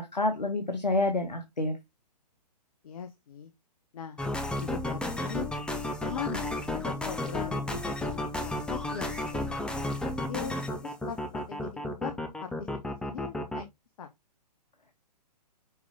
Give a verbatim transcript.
masyarakat lebih percaya dan aktif. Iya sih. Nah, edukasi seperti apa atau inovasi digital yang bisa bikin setelah strategi diubah partisipasinya naik besar?